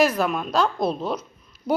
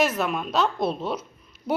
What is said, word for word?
Her zaman da olur.